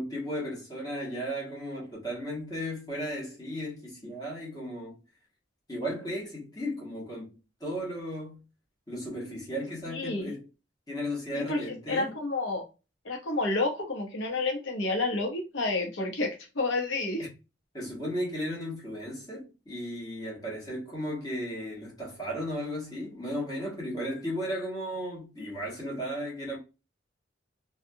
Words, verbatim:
un tipo de persona ya como totalmente fuera de sí, desquiciada y como igual puede existir, como con todo lo, lo superficial que sabes que Sí, eh, tiene la sociedad sí, de porque era repente. como, era como loco, como que uno no le entendía la lógica de por qué actuaba así. Se supone que él era un influencer y al parecer como que lo estafaron o algo así, más o menos, pero igual el tipo era como, igual se notaba que era